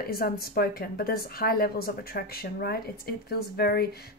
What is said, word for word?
is unspoken, but there's high levels of attraction, right? It's, it feels very